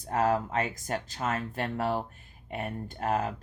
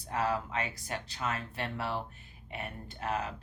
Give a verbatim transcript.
Um, I accept Chime, Venmo, and uh,